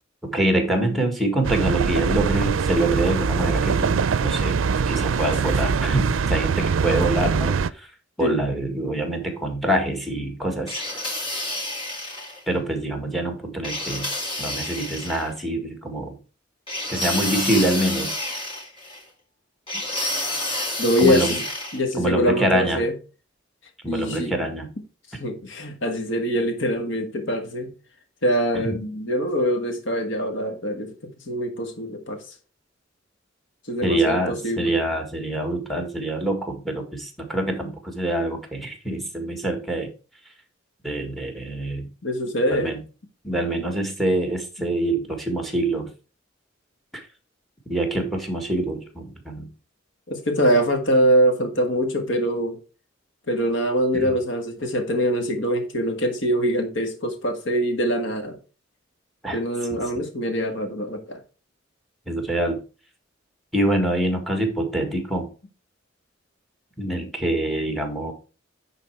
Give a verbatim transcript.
Que directamente, sí, con tecnología logre, se logre de alguna manera que cuando, no sé, quizá puedas volar. O sea, hay gente que puede volar, ¿no? Sí. Volar, obviamente con trajes y cosas, pero pues digamos ya en un punto en el que no necesites nada así, como que sea muy visible al menos, No, y como el, hom- así, ya se como el llegó hombre la que araña, parce. como el hombre que Y araña. así sería literalmente, parce. O sea, yo no lo veo descabellado, la verdad. Yo creo que es muy posible, parce. Eso es demasiado Sería, posible. sería, sería brutal, sería loco, pero pues no creo que tampoco sería algo que esté muy cerca de, de, de, Le de al sucede. men- de al menos este, este y el próximo siglo. Y aquí el próximo siglo, yo, Es que todavía falta, falta mucho, pero, pero nada más mira los avances que se ha tenido en el siglo veintiuno que han sido gigantescos, parce, y de la nada. Yo sí, no, aún sí, les cambiaría raro, la verdad. es real. Y bueno, hay un caso hipotético en el que, digamos,